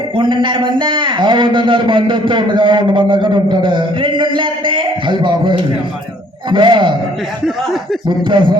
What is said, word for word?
ఉండన్నర మంద ఆ ఉండన్నర మంద తో ఉండగా ఉండమన్న కూడా ఉంటాడు రెండు ఉండలేతే అయ్య బాబాయ్ ముత్యాస